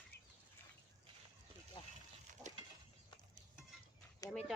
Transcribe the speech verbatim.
Gamit